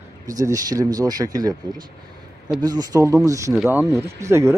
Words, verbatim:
Biz de dişçiliğimizi o şekil yapıyoruz. Biz usta olduğumuz için de anlıyoruz. Bize göre